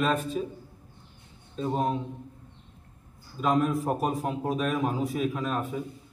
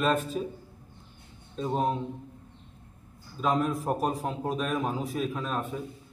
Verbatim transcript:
আসছে এবং গ্রামের সকল সম্প্রদায়ের মানুষই এখানে আসে।